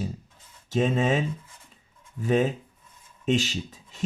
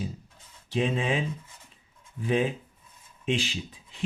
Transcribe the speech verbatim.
genel ve eşit.